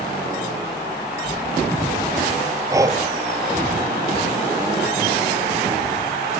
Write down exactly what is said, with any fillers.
(no speech)